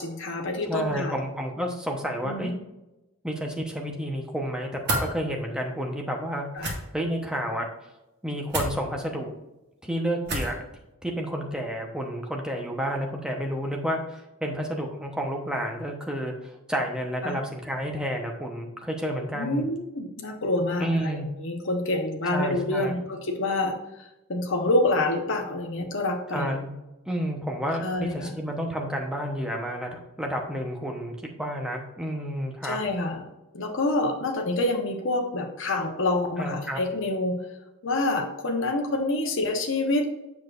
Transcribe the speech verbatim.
สินค้าไปที่ใช่ต้นทางผมผมก็สงสัยว่าเอ๊ะมิจฉาชีพใช้วิธีนี้คุ้มไหมแต่ผมก็เคยเห็นเหมือนกันคุณที่แบบว่าเฮ้ยในข่าวอะมีคนส่งพัสดุที่เลือกเหยื่อที่เป็นคนแก่คุณคนแก่อยู่บ้านแล้วคนแก่ไม่รู้นึกว่าเป็นพัสดุของของลูกหลานก็คือจ่ายเงินแล้วก็รับค่ะสินค้าให้แทนน่ะคุณเคยเจอเหมือนอืกันมน่ากลัวมาอืมกนะคะอย่างงี้คนแก่อยู่บ้านใช่ไม่รู้เรื่องก็ๆ คิดว่าเป็นของลูกหลานหรือเปล่าอะไรเงี้ยก็รับไปอ่าอืมผมว่าใช่มิจฉาชีพค่ะมันต้องทำการบ้านเหยื่อมาระดับระดับหนึ่งคุณคิดว่านะอืมครัใช่บค่ะแล้วก็นอกจากนี้ก็ยังมีพวกแบบข่าวปลอมอาอะค่ะ ครับ Fake News ว่าคนนั้นคนนี้เสียชีวิต